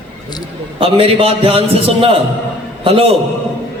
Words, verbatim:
अब मेरी बात ध्यान से सुनना। हेलो,